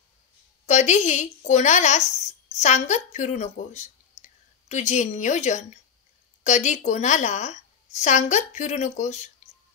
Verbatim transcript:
कधीही कोणाला सांगत फिरू नकोस. तुझे नियोजन कधी कोणाला सांगत फिरू नकोस.